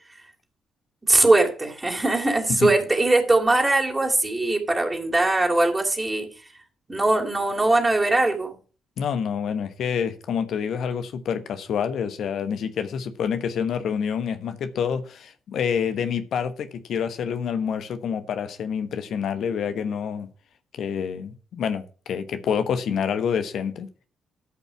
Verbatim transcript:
Suerte, suerte. Y de tomar algo así para brindar o algo así, no, no, no van a beber algo. No, no, bueno, es que como te digo es algo súper casual, o sea, ni siquiera se supone que sea una reunión, es más que todo eh, de mi parte que quiero hacerle un almuerzo como para semi impresionarle, vea que no, que, bueno, que, que puedo cocinar algo decente.